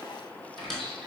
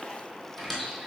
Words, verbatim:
(no speech)